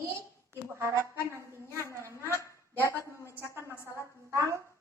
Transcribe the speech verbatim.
Ibu harapkan nantinya anak-anak dapat memecahkan masalah tentang